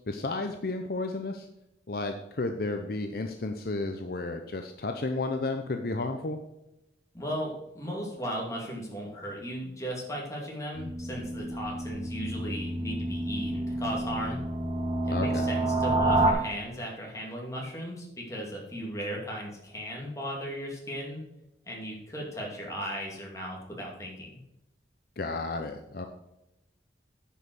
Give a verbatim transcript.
besides being poisonous? Like, could there be instances where just touching one of them could be harmful? Well, most wild mushrooms won't hurt you just by touching them, since the toxins usually need to be eaten to cause harm. It makes Okay. sense to wash your hands after handling mushrooms because a few rare kinds can bother your skin, and you could touch your eyes or mouth without thinking. Got it.